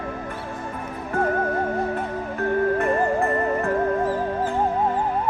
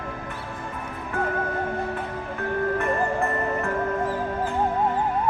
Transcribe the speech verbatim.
(no speech)